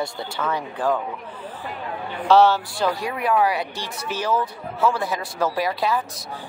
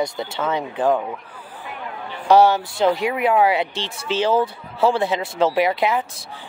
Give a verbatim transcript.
As the time go. Um, so here we are at Dietz Field, home of the Hendersonville Bearcats.